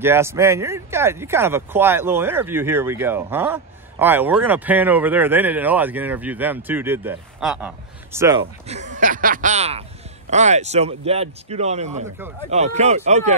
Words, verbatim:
Yes, man, you're got you kind of a quiet little interview. Here we go, huh? All right, we're gonna pan over there. They didn't know I was gonna interview them too, did they? Uh-uh. So, all right. So, Dad, scoot on in there. I'm the coach. Oh, coach. Okay.